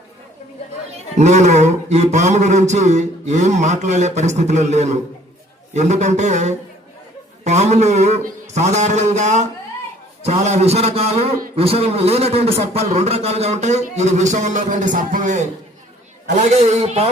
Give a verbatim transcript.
నేను ఈ పాము గురించి ఏం మాట్లాడే పరిస్థితిలో లేను. ఎందుకంటే పాములు సాధారణంగా చాలా విష రకాలు, విషం లేనటువంటి సర్పాలు రెండు రకాలుగా ఉంటాయి. ఇది విషం ఉన్నటువంటి సర్పమే. అలాగే ఈ పాము